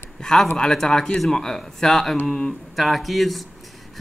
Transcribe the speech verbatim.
يحافظ على تراكيز تراكيز